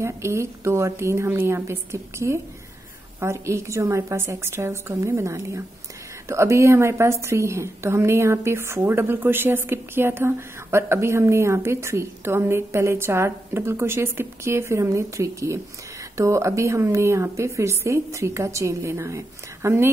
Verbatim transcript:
एक, दो और तीन हमने यहाँ पे स्किप किए और एक जो हमारे पास एक्स्ट्रा है उसको हमने बना लिया। तो अभी ये हमारे पास थ्री हैं, तो हमने यहाँ पे फोर डबल क्रोशिया स्किप किया था और अभी हमने यहाँ पे थ्री, तो हमने पहले चार डबल क्रोशिया स्किप किए, फिर हमने थ्री किए। तो अभी हमने यहाँ पे फिर से थ्री का चेन लेना है। हमने